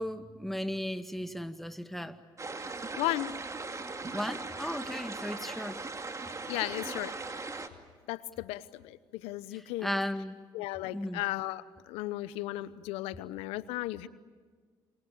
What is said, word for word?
How many seasons does it have? One. One? Oh, okay, so it's short. Yeah, it's short. That's the best of it because you can, Um, yeah, like mhm. uh, I don't know if you want to do a, like a marathon, you can